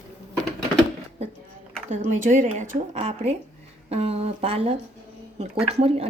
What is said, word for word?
તમે જોઈ રહ્યા છો આ આપણે પાલક, કોથમરી